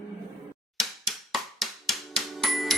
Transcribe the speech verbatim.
(no speech)